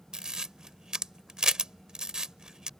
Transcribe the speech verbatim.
(no speech)